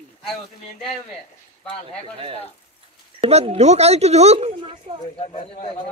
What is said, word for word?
আয়ো তুমি এন্ডে আয়ো মে পাল হ্যাঁ করে ঝুক আর একটু ঝুক